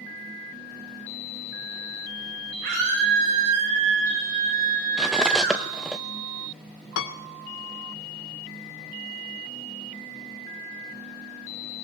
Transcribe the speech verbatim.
(no speech)